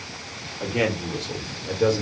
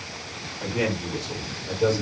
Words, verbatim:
Again, he whistled a dozen